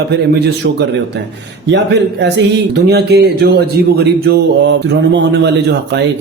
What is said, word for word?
या फिर images show कर रहे होते हैं, या फिर ऐसे ही दुनिया के जो अजीब व गरीब जो रहनुमा होने वाले जो हकायक